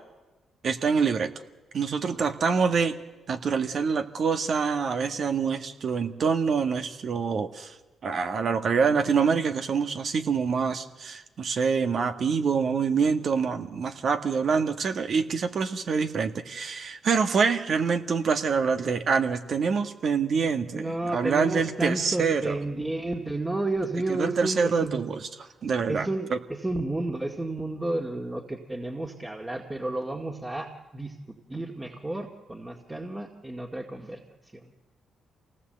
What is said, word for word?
está en el libreto. Nosotros tratamos de naturalizar la cosa a veces a nuestro entorno, a nuestro, a a la localidad de Latinoamérica, que somos así como más, no sé, más vivo, más movimiento, más, más rápido hablando, etcétera. Y quizás por eso se ve diferente. Pero fue realmente un placer hablar de animes. Tenemos pendiente No, hablar del tenemos tanto tercero. pendiente. No, Dios Te mío, quedó el es un, tercero es de tu un, gusto, de es verdad. un, es un mundo, es un mundo de lo que tenemos que hablar, pero lo vamos a discutir mejor, con más calma, en otra conversación.